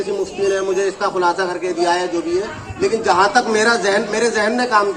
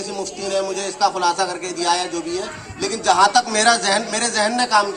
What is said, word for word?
मुफ्ती ने मुझे इसका खुलासा करके दिया है जो भी है, लेकिन जहाँ तक मेरा जहन मेरे जहन में काम